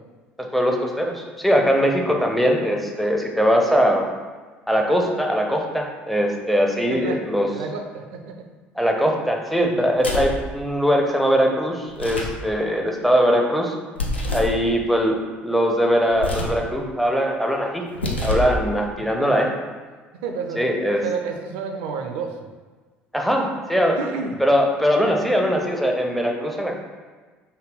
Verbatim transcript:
Los pueblos costeros. Sí, acá en México también, este, si te vas a, a la costa, a la costa, este, así los... A la costa, sí, hay un lugar que se llama Veracruz, este, el estado de Veracruz, ahí pues los de, Vera, los de Veracruz hablan, hablan así, hablan aspirando la E. Sí, es... Eso suena como gangoso. Ajá, sí, pero, pero hablan así, hablan así, o sea, en Veracruz, en la,